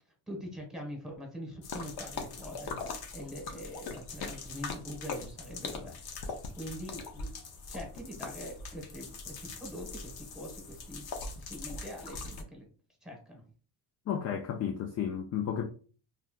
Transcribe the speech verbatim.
Tutti cerchiamo informazioni su come fare le cose e, le, e naturalmente Google lo sarebbe dov'è. Quindi cerchi di dare questi, questi prodotti, questi corsi, questi, questi video alle gente che, le, che cercano. Ok, capito, sì, un po' che